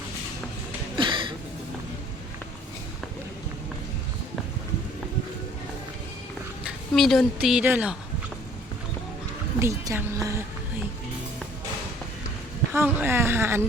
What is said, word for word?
มีดนตรีด้วยเหรอดีจังเลยห้องอาหาร